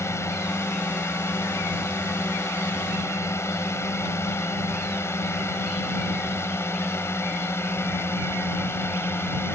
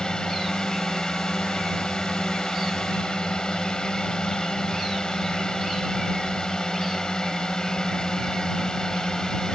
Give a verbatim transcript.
(no speech)